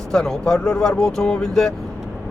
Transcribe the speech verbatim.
altı tane hoparlör var bu otomobilde.